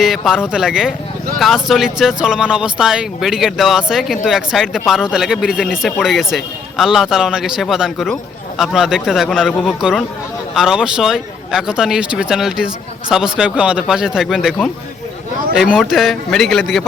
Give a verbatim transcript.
পার হতে লাগে। কাজ চলছে, চলমান অবস্থায় ব্যারিকেড দেওয়া আছে, কিন্তু এক সাইড দিয়ে পার হতে লাগে, ব্রিজের নিচে পড়ে গেছে। আল্লাহ তাআলা ওনাকে সেবা দান করুক। আপনারা দেখতে থাকুন আর উপভোগ করুন। আর অবশ্যই একতা নিউজ টিভি চ্যানেলটি সাবস্ক্রাইব করে আমাদের পাশে থাকবেন। দেখুন এই মুহূর্তে মেডিকেলের দিকে